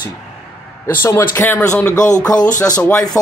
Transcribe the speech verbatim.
There's so much cameras on the Gold Coast. That's a white folk